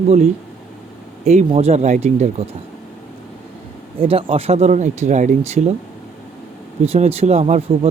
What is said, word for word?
বলি এই মজার রাইডিংটার কথা। এটা অসাধারণ একটি রাইডিং ছিল। পিছনে ছিল আমার ফুফাতো